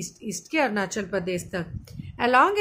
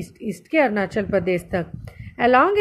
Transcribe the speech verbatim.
east के अरुणाचल प्रदेश तक. Along